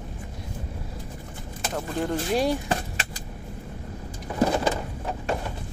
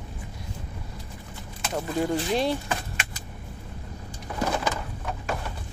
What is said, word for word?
Tabuleirozinho.